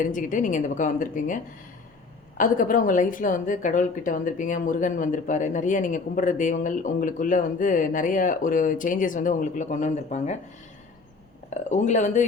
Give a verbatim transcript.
தெரிஞ்சுக்கிட்டு நீங்கள் இந்த பக்கம் வந்திருப்பீங்க. அதுக்கப்புறம் உங்கள் லைஃப்பில் வந்து கடவுள்கிட்ட வந்திருப்பீங்க, முருகன் வந்திருப்பார், நிறைய நீங்கள் கும்பிட்ற தெய்வங்கள் உங்களுக்குள்ளே வந்து நிறைய ஒரு சேஞ்சஸ் வந்து உங்களுக்குள்ளே கொண்டு வந்திருப்பாங்க. உங்களை வந்து